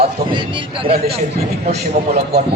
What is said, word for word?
মাধ্যমে এরা দেশের বিভিন্ন সেবামূলক কর্ম